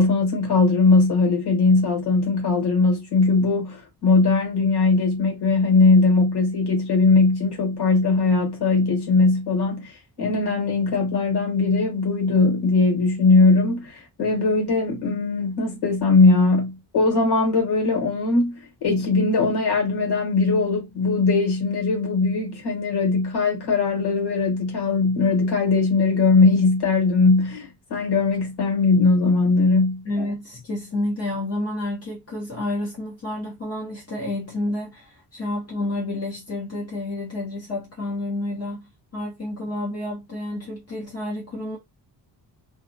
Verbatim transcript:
saltanatın kaldırılması, halifeliğin, saltanatın kaldırılması. Çünkü bu modern dünyaya geçmek ve hani demokrasiyi getirebilmek için çok partili hayata geçilmesi falan en önemli inkılaplardan biri buydu diye düşünüyorum. Ve böyle hmm, nasıl desem ya, o zaman da böyle onun ekibinde ona yardım eden biri olup bu değişimleri, bu büyük hani radikal kararları ve radikal radikal değişimleri görmeyi isterdim. Sen görmek ister miydin o zamanları? Evet, kesinlikle ya. O zaman erkek kız ayrı sınıflarda falan işte eğitimde şey yaptı, bunları birleştirdi. Tevhid-i Tedrisat Kanunu'yla harf inkılabı yaptı. Yani Türk Dil Tarih Kurumu